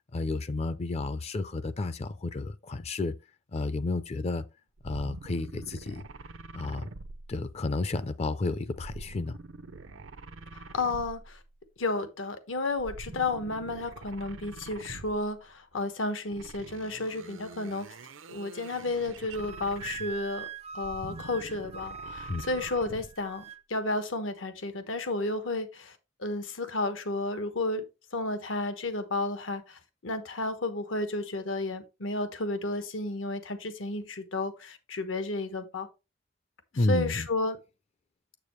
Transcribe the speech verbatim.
呃，有什么比较适合的大小或者款式？呃，有没有觉得，呃，可以给自己，啊，这个可能选的包会有一个排序呢？呃，有的。因为我知道我妈妈她可能比起说，呃，像是一些真的奢侈品，她可能我见她背的最多的包是，呃，Coach 的包。嗯。所以说我在想要不要送给她这个，但是我又会，嗯，思考说，如果送了她这个包的话，那她会不会就觉得也没有特别多的新意，因为她之前一直都只背这一个包。所以嗯。说